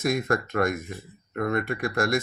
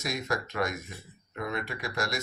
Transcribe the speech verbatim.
से ही फैक्टराइज है। ट्रिग्नोमेट्री के पहले